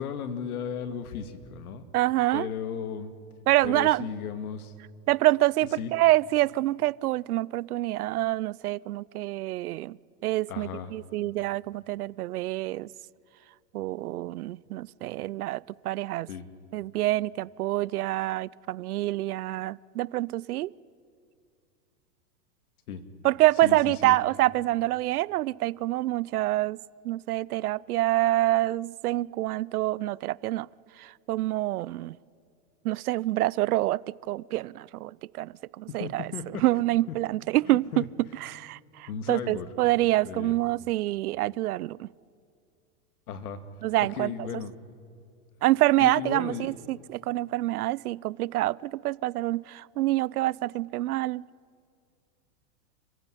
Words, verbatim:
hablando ya de algo físico, ¿no? Ajá. Pero, Pero pero bueno, sí, digamos, de pronto sí, porque sí, sí es como que tu última oportunidad, no sé, como que es muy ajá, difícil ya como tener bebés o no sé, la, tu pareja es, sí. es bien y te apoya y tu familia, de pronto sí. Sí, Porque pues sí, sí, ahorita, o sí. sea, pensándolo bien, ahorita hay como muchas, no sé, terapias en cuanto, no, terapias no, como, no sé, un brazo robótico, pierna robótica, no sé cómo se dirá eso, una implante. Un Entonces cyborg, podrías sería. como si ayudarlo. Ajá. O sea, en Ok, cuanto a esos, bueno. a Sí, enfermedad, no, digamos, sí, y- sí, con enfermedades sí complicado, porque pues va a ser un, un niño que va a estar siempre mal.